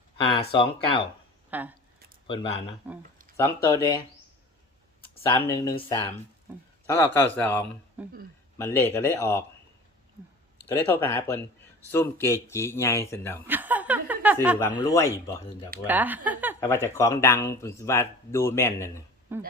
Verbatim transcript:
ห้าสองเก้าค่ะเพิ่นว่าเนาะสองตัวเด้สามหนึ่งหนึ่งสามสองเก้าเก้าสองมันเลขก็เลยออกก็เลยโทรไปหาเพิ่นซุ่มเกจิใหญ่สันดอกซื้อหวังรวยบอกสันดอกว่าแต่ว่าจะของดังว่าดูแม่นนั่นน่ะ